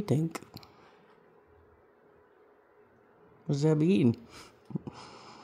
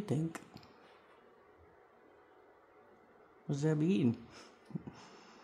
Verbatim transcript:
think? What does that mean?